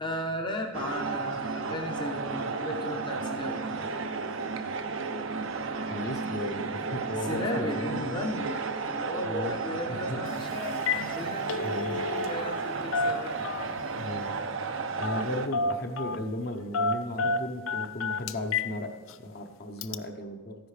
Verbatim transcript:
Re para Deniz'in götürü taksiye. Siler mi? أنا برضه بحب اللي هم المغنيين العرب دول ممكن أكون بحب علي الزمرق. عارف علي الزمرق جامد برضه.